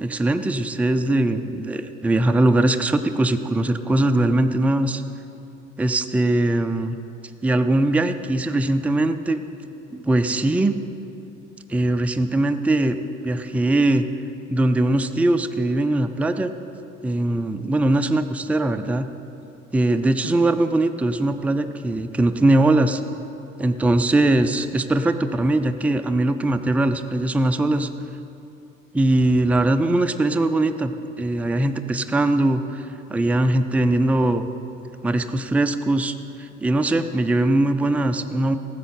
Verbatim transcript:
Excelente, si usted es de, de- de viajar a lugares exóticos y conocer cosas realmente nuevas. Este, y algún viaje que hice recientemente, pues sí, eh, recientemente viajé donde unos tíos que viven en la playa, en, bueno, una zona costera, ¿verdad? Eh, de hecho es un lugar muy bonito, es una playa que, que no tiene olas, entonces es perfecto para mí, ya que a mí lo que me aterra de las playas son las olas. Y la verdad, una experiencia muy bonita. Eh, había gente pescando, había gente vendiendo mariscos frescos y no sé, me llevé muy buenas, una